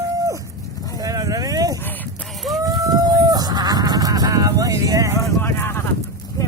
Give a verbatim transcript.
Đây là đây. Mới đi.